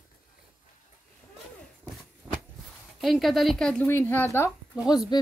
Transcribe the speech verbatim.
كاين كذلك هذا اللوين هذا الغوز